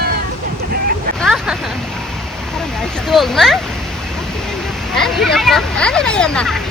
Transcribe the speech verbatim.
Stol mu? Ha? Bir dakika. Ha, bir dakika.